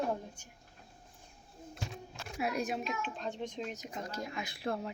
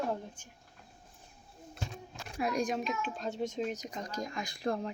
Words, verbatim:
ভালো লাগছে। আর এই জামাটা একটু ভাজ ভাজ হয়ে গেছে, কালকে আসলো আমার